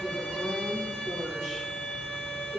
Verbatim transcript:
with a room, orders.